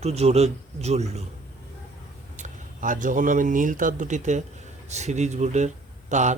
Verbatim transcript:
একটু জোরে জ্বলল। আর যখন আমি নীল তার দুটিতে সিরিজ বোর্ডের তার